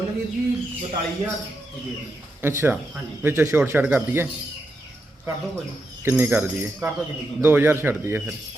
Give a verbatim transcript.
ਵੀਰ ਜੀ ਬਤਾਲੀ ਹਜ਼ਾਰ ਦੀ ਦੇ ਦੀ। ਅੱਛਾ ਹਾਂਜੀ ਵਿੱਚ ਛੋਟ ਛੱਡ ਕਰ ਦਈਏ? ਕਰ ਦੋ ਕੋਈ ਕਿੰਨੀ ਕਰ ਦਈਏ? ਕਰ ਦੋ ਜੀ ਦੋ ਹਜ਼ਾਰ ਛੱਡ ਦਈਏ ਫਿਰ।